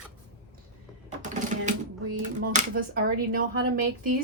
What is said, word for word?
And we, most of us already know how to make these.